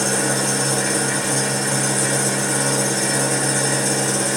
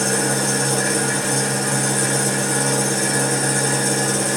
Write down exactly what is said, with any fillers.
(no speech)